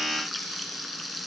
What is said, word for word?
(no speech)